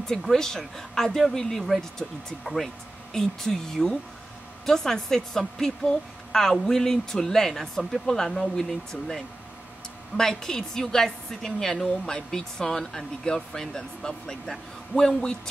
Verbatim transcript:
integration. Are they really ready to integrate into you? Just and say some people are willing to learn and some people are not willing to learn. My kids, you guys sitting here know my big son and the girlfriend and stuff like that. When we